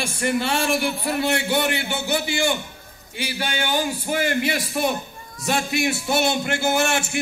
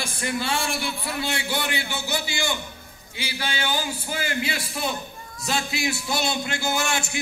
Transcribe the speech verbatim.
Da se narod u Crnoj Gori dogodio i da je on svoje mjesto za tim stolom pregovaračkim